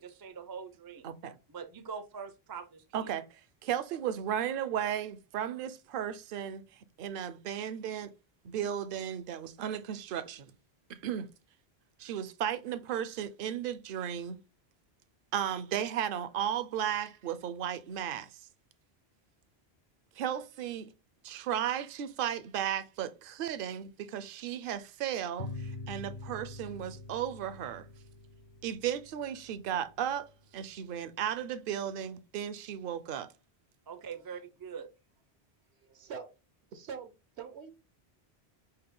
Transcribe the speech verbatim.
Just say the whole dream. Okay. But you go first, Prophetess Kia. Okay. Kelsey was running away from this person in an abandoned building that was under construction. She was fighting the person in the dream. Um, they had on all black with a white mask. Kelsey tried to fight back but couldn't because she had failed and the person was over her. Eventually, she got up and she ran out of the building. Then she woke up. Okay, very good. So, so don't we